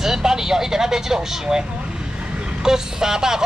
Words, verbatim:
只是帮你哦，一点那杯记都有想的，搁三百块。